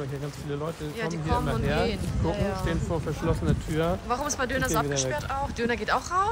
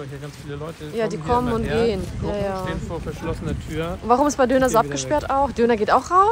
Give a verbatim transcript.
Hier ganz viele Leute ja, die kommen und gehen. Ja, ja. Vor verschlossener Tür. Warum ist bei Döner so abgesperrt auch? Döner geht auch raus?